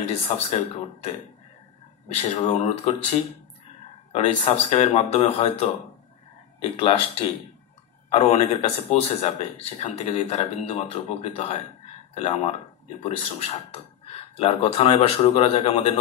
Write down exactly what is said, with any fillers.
চ্যানেলটি সাবস্ক্রাইব করতে বিশেষভাবে অনুরোধ করছি, কারণ এই সাবস্ক্রাইবের মাধ্যমে হয়তো এই ক্লাসটি আরও অনেকের কাছে পৌঁছে যাবে। সেখান থেকে যদি তারা বিন্দুমাত্র উপকৃত হয় তাহলে আমার এই পরিশ্রম সার্থক। তাহলে আর কথা নয়, এবার শুরু করা যাক আমাদের